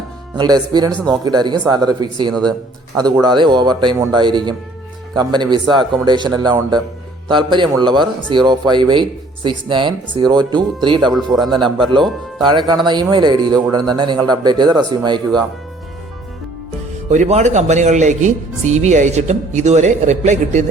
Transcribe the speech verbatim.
നിങ്ങളുടെ experience നോക്കിയിട്ടായിരിക്കും salary fix ചെയ്യുന്നത്. അതുകൂടാതെ ഓവർ ടൈം ഉണ്ടായിരിക്കും. കമ്പനി വിസ, അക്കോമഡേഷൻ എല്ലാം ഉണ്ട്. താല്പര്യമുള്ളവർ zero five eight six nine zero to three double four എന്ന നമ്പറിലോ താഴെ കാണുന്ന ഇമെയിൽ ഐ ഡിയിലോ ഉടൻ തന്നെ നിങ്ങളുടെ അപ്ഡേറ്റ് ചെയ്ത് റെസ്യൂം അയക്കുക. ഒരുപാട് കമ്പനികളിലേക്ക് സി വി അയച്ചിട്ടും ഇതുവരെ റിപ്ലൈ കിട്ടി